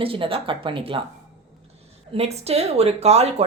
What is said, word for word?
சின்னதாக கட் பண்ணிக்கலாம். நெக்ஸ்ட்டு ஒரு கால்